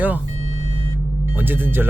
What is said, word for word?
언제든지 연락